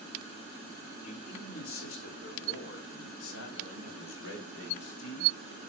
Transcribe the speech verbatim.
He even insisted that Ward, sat knowing it was Red Big's tea.